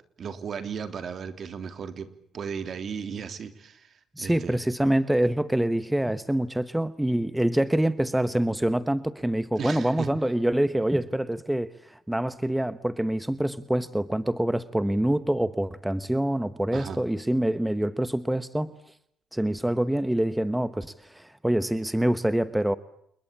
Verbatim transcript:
lo jugaría para ver qué es lo mejor que puede ir ahí y así. Sí, Este, precisamente es lo que le dije a este muchacho y él ya quería empezar, se emocionó tanto que me dijo, bueno, vamos dando. Y yo le dije, oye, espérate, es que nada más quería, porque me hizo un presupuesto, cuánto cobras por minuto o por canción o por esto. ajá, Y sí, me, me dio el presupuesto, se me hizo algo bien y le dije, no, pues, oye, sí, sí me gustaría, pero